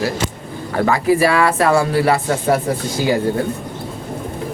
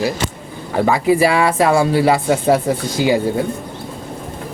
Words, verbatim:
আর বাকি যা আছে আলহামদুলিল্লাহ আস্তে আস্তে আস্তে আস্তে শিখে যাবেন।